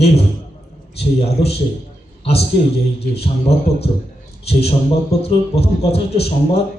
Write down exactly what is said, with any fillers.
সেই আদর্শে আজকে যে যে সংবাদপত্র, সেই সংবাদপত্র প্রথম কথা হচ্ছে সংবাদ